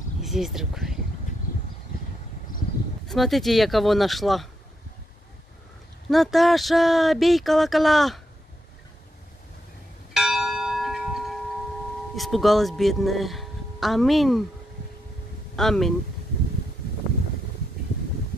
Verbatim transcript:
И здесь другой. Смотрите, я кого нашла. Наташа, бей колокола. Испугалась бедная. Аминь. Аминь.